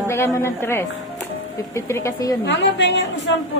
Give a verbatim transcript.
Lagay mo ng tres. fifty-three kasi yun. Mama, ba niyang isang